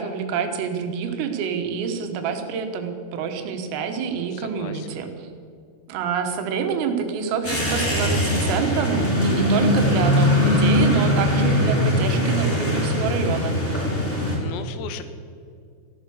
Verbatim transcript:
Увлекать и других людей и создавать при этом прочные связи и Согласен. комьюнити. А со временем такие сообщества становятся центром не только для новых идей, но также и для поддержки новых людей всего района. Ну, слушай,